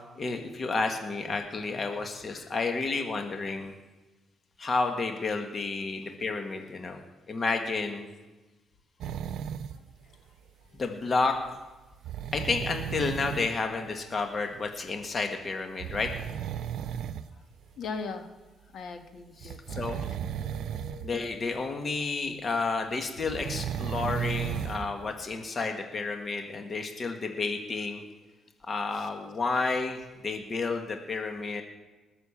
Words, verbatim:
If you ask me, actually, I was just I really wondering how they build the the pyramid. You know, imagine the block. I think until now they haven't discovered what's inside the pyramid, right? Yeah, yeah, I agree with you. So they they only uh, they still exploring uh, what's inside the pyramid, and they're still debating uh, why they build the pyramid.